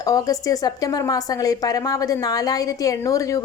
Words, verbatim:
August September മാസങ്ങളിൽ പരമാവധി നാലായിരത്തി എണ്ണൂറ് രൂപ